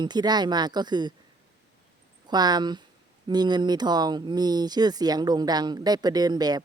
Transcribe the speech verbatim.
สิ่งที่ได้มาก็คือความมีเงินมีทองมีชื่อเสียงโด่งดังได้ไปเดินแบบ